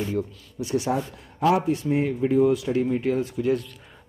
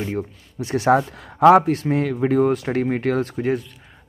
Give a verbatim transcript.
Video. उसके साथ आप इसमें वीडियो, स्टडी मटेरियल्स, क्विजेस